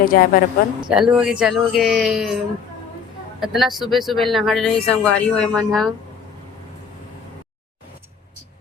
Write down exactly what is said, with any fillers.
जाए पर अपन चालू हो गए चालू हो गए इतना सुबह सुबह नहा रही संगवारी हो मन हा